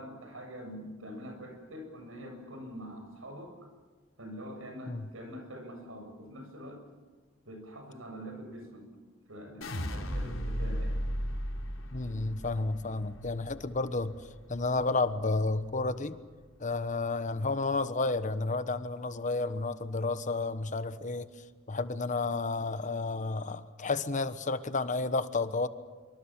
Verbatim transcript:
أكتر حاجة بتعملها في رحلة الترip إن هي بتكون مع أصحابك، فاللي هو كأنك كأنك خارج مع أصحابك، وفي نفس الوقت بتحافظ على لياقة جسمك في وقت الاسترخاء. امم فاهمك فاهمك يعني حتة برضو ان انا بلعب آه، كورة دي. آه يعني هو من وانا صغير، يعني الهواية عندي من وانا صغير من وقت الدراسة مش عارف ايه. بحب ان انا آه تحس ان هي تفصلك كده عن اي ضغط او توتر.